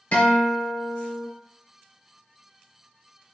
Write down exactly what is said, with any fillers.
(no speech)